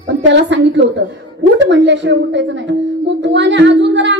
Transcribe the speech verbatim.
पण त्याला सांगितलं होतं उठ म्हणल्याशिवाय उठायचं नाही. मग बुवाने अजून जरा